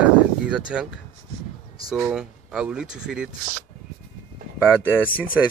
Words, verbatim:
the geyser tank, so I will need to feed it. But uh, since I